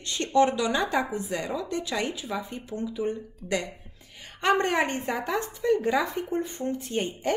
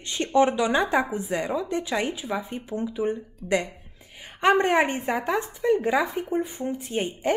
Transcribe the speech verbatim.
și ordonata cu zero, deci aici va fi punctul D. Am realizat astfel graficul funcției